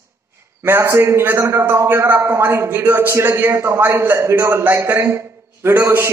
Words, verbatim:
मैं आपसे एक निवेदन करता हूं कि अगर आपको हमारी वीडियो अच्छी लगी है तो हमारी वीडियो को लाइक करें, वीडियो को